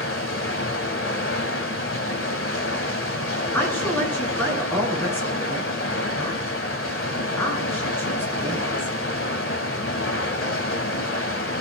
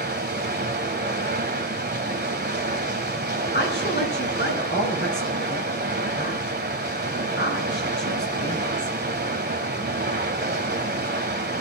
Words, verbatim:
I shall let you play all the rest of the game. I shall choose the